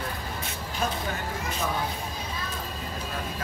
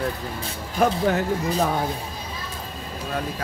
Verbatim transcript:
अब भूला आ गया।